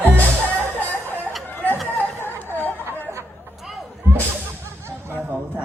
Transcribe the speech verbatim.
แม่ของ